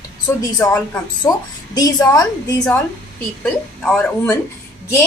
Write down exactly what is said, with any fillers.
So these all come. So these all these all people or women gave